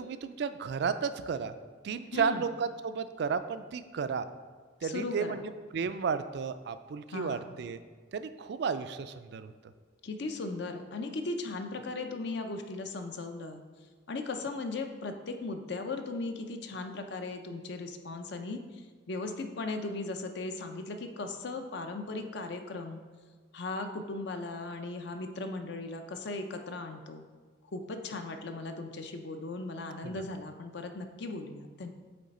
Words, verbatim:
तुम्ही तुमच्या घरातच करा. तीन चार हं. लोकांसोबत करा, पण ती करा. त्यांनी सुरू ते करा. म्हणजे प्रेम वाढतं, आपुलकी हां. वाढते. त्यांनी खूप आयुष्य सुंदर होतं. किती सुंदर आणि किती छान प्रकारे तुम्ही या गोष्टीला समजावलं आणि कसं म्हणजे प्रत्येक मुद्द्यावर तुम्ही किती छान प्रकारे तुमचे रिस्पॉन्स आणि व्यवस्थितपणे तुम्ही जसं ते सांगितलं, की कसं पारंपरिक कार्यक्रम हा कुटुंबाला आणि हा मित्रमंडळीला कसं एकत्र आणतो. खूपच छान वाटलं मला तुमच्याशी बोलून. मला आनंद झाला. आपण परत नक्की बोलूया. धन्यवाद.